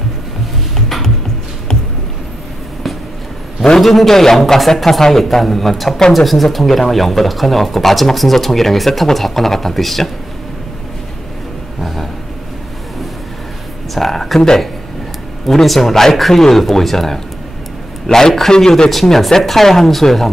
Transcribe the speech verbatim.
모든 게 영과 세타 사이에 있다는 건 첫 번째 순서 통계량을 영보다 커나갔고 마지막 순서 통계량이 세타보다 작고 나갔다는 뜻이죠. 아. 자, 근데 우린 지금 likelihood 보고 있잖아요. likelihood의 측면 세타의 함수에서